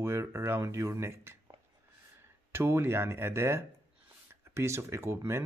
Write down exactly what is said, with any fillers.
wear around your neck. tool يعني أداة. a piece of equipment